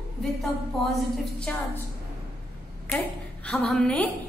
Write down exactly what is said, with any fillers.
with a positive charge. Correct? अब हमने